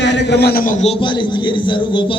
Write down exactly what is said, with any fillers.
ಕಾರ್ಯಕ್ರಮ ನಮ್ಮ ಗೋಪಾಲ್ ಇಂಜಿಗೇರಿ ಸರ್ ಗೋಪಾಲ್